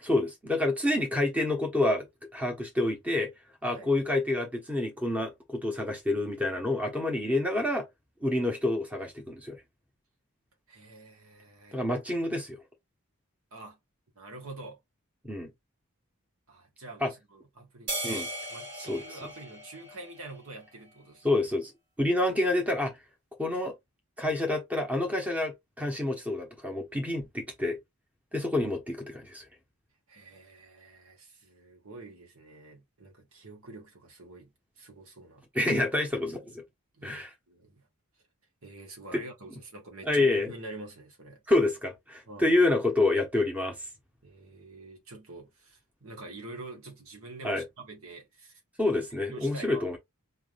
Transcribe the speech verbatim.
そうです。だから常に買い手のことは把握しておいて、あ、はい。こういう買い手があって常にこんなことを探してるみたいなのを頭に入れながら、売りの人を探していくんですよね。へだからマッえ。チングですよ。あ、なるほど。うん。あ、じゃあもうあ、そのアプリの、うん。マッチンそうです、そうです。グアプリの仲介みたいなことをやってるってことですね。そうです、そうです。売りの案件が出たら、あ、この会社だったら、あの会社が関心持ちそうだとか、もうピピンってきて、で、そこに持っていくって感じですよね。へえ、すごいですね。なんか記憶力とかすごい、すごそうな。いや、大したことないですよ。いやいやいや。えー、すごい、ありで、がとうございます。なんかめっあ、いちゃ勉強にえいえ、なりますね、それ。そうですか。というようなことをやっております。えー、ちょっと、なんかいろいろちょっと自分でも調はい。べてそうですね。勉強したいな。面白いと思う。